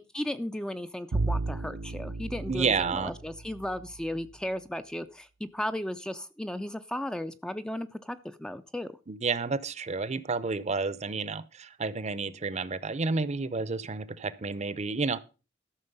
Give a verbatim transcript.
he didn't do anything to want to hurt you. He didn't do anything Yeah. malicious. He loves you. He cares about you. He probably was just, you know, he's a father. He's probably going in protective mode too. Yeah, that's true. He probably was, and, you know, I think I need to remember that. You know, maybe he was just trying to protect me, maybe, you know